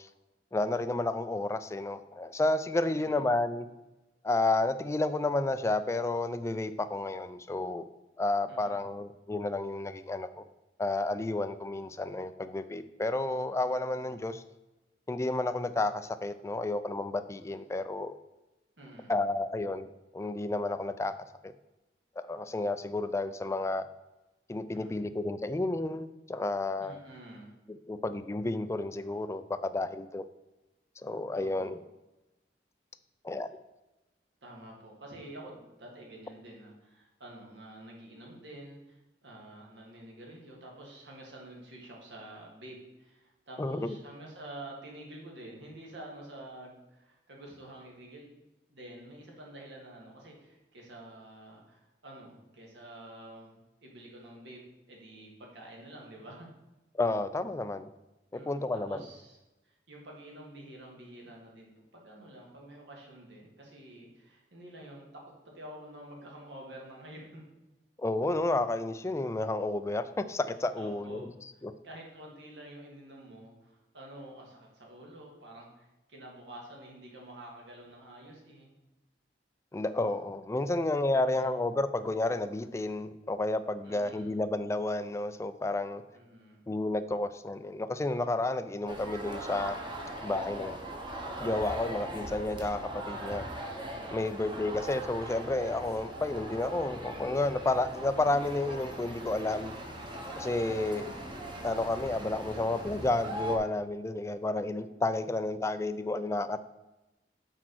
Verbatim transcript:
Wala na rin naman akong oras, eh, 'no. Sa sigarilyo naman, ah, natigilan ko naman na siya pero nagve-vape ako ngayon. So, ah, Mm. parang yun na lang yung naging ano ko, ah, aliwan ko minsan, eh, pagve-vape. Pero awa naman ng Diyos, hindi naman ako nagkakasakit 'no, ayoko namang batiin pero, Mm. ah, ayun, hindi naman ako nagkakasakit. Oo, kasi nga siguro dahil sa mga pini pinipili ko ring kainin, tsaka Mm. yung pagiging vain ko rin siguro baka dahil dun. So ayun. Ayan. Tama po. Kasi ako dati ganyan din na ano, na nag-iinom din, ah, naninigarilyo tapos hanggang sa nag-switch ako sa vape. Tapos Mm. hanggang sa tinigil ko din, hindi sa ano, sa kagustuhang itigil din, may isa pang dahilan na ano, kasi kaysa ano, kaysa ibili ko ng vape, eh, di pagkain na lang, 'di ba? Oo, tama naman. May punto Mm, ka naman. tapos yung pag-iinom bihirang-bihira na din po, 'pag ano lang, 'pag may okasyon din. Kasi hindi lang yun, takot pati ako na magka-hangover na ngayon. Oo 'no, nakakainis yun, eh, may hangover, sakit sa ulo, Opo, Diyos ko. kahit konti lang yung ininom mo, ano, ang sakit sa ulo, parang kinabukasan, eh, hindi ka makakagalaw ng ayos, eh. Na oo, minsan nangyayari ang hangover 'pag kunyari nabitin o kaya 'pag, ah, hindi Mm, nabanlawan 'no. So parang mm. yun yung nagko-cause nun, eh. 'No, kasi nung nakaraan nag-inom kami dun sa bahay ng jowa ko, mga pinsan niya tsaka kapatid niya. May birthday kasi, so siyempre ako painom din ako. Kumbaga napara naparami na yung inom ko, hindi ko alam. Kasi ano kami, abala kami sa mga pinagkakagawa namin dun, eh, kaya parang inom tagay ka lang ng tagay, di mo alam nakaka